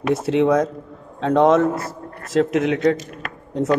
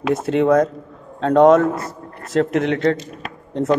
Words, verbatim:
this three wire and all safety related information.